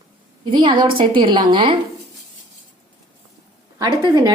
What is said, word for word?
இதையும் அதோட சேர்த்திடலாங்க. அடுத்தது